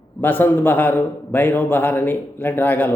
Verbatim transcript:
బసంత్ బహారు, భైరవ్ బహార్ అని ఇలాంటి రాగాలు